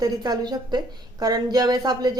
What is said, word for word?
तरी चालू शकते, कारण ज्यावेळेस आपले जे